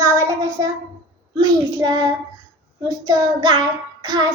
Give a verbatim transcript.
गावाला कसं म्हैसला नुसतं गाय घास